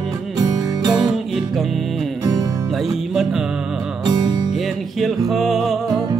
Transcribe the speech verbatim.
căng ít căng ngày mất à ghen khiêu khó